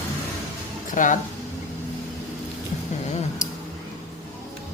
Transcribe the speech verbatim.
ครัด